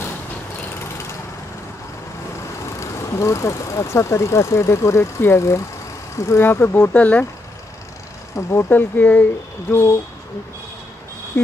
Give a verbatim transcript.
बहुत अच्छा तरीक़ा से डेकोरेट किया गया है। जो यहाँ पे बोतल है, बोतल के जो